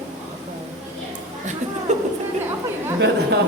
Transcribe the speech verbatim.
Okay. Apa ya?